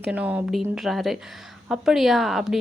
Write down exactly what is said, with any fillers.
அப்படின்றாரு. அப்படியா அப்படி